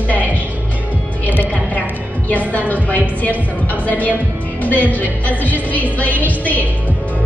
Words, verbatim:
Читаешь? Это контракт. Я стану твоим сердцем, а взамен... Денджи, осуществи свои мечты!